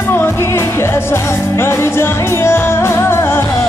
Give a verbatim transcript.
Mungkin kesal berdaya